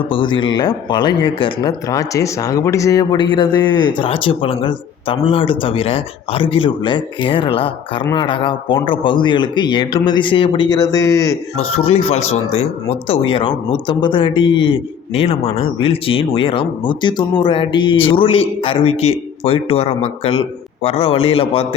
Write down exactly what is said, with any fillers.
பகுதிகளில் பல ஏக்கரில் திராட்சை சாகுபடி செய்யப்படுகிறது. திராட்சை பழங்கள் தமிழ்நாடு தவிர அருகில் உள்ள கேரளா, கர்நாடகா போன்ற பகுதிகளுக்கு ஏற்றுமதி செய்யப்படுகிறது. நம்ம சுருளி ஃபால்ஸ் வந்து மொத்த உயரம் நூற்றம்பது அடி, நீளமான வீழ்ச்சியின் உயரம் நூற்றி தொண்ணூறு அடி. சுருளி அருவிக்கு போயிட்டு வர மக்கள் வர்ற வழியில் பார்த்து